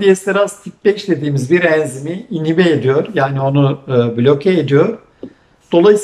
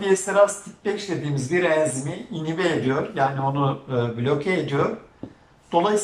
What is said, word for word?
Diesteraz tip beş dediğimiz bir enzimi inhibe ediyor. Yani onu bloke ediyor. Dolayısıyla